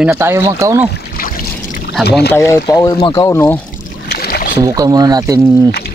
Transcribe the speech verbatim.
Hindi na tayo mga kauno. Habang tayo ay pauwi mga kauno, subukan muna natin